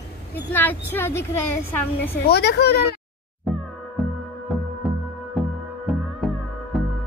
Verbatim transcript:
कितना अच्छा दिख रहा है सामने से। वो देखो उधर।